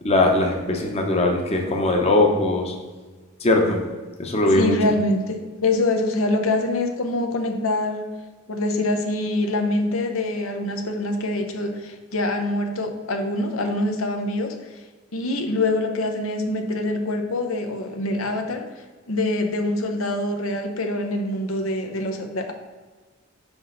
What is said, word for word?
la- las especies naturales, que es como de locos, ¿cierto? Eso lo vi Sí, mucho. realmente. Eso es, o sea, lo que hacen es como conectar, por decir así, la mente de algunas personas que de hecho ya han muerto algunos, algunos estaban vivos, y luego lo que hacen es meter en el cuerpo de, o en el avatar de, de un soldado real, pero en el mundo de, de los,